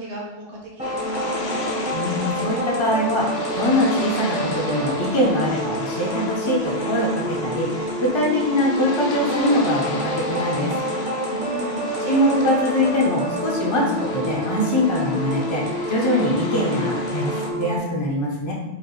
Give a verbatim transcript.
手が効果的です。そういった場合は、どんな小さなことでも意見があれば教えてほしいと声をかけたり、具体的な問いかけをするのが効果的なんです。沈黙が続いても少し待つことで安心感が生まれて、徐々に意見が出やすくなりますね。